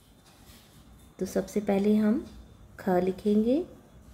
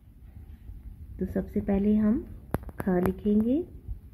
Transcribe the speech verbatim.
तो सबसे पहले हम ख लिखेंगे,